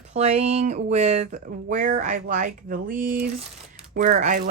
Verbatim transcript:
playing with where I like the leaves, where I